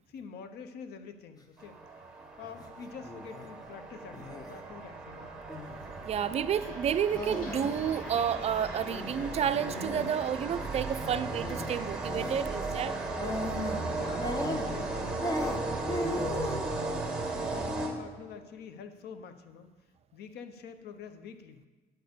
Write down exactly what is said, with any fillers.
See, moderation is everything. Okay, uh, we just get to practice at home. Nothing actually. Yeah, maybe maybe we can do a, a, a reading challenge together, or you know, like a fun way to stay motivated instead. Yeah, reading partners actually help so much. You know, we can share progress weekly.